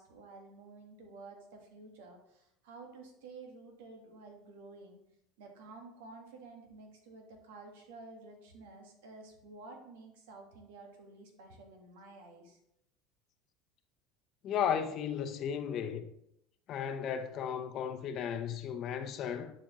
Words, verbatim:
while moving towards the future, how to stay rooted while growing. The calm confidence mixed with the cultural richness is what makes South India truly special in my eyes. Yeah, I feel the same way. And that calm confidence you mentioned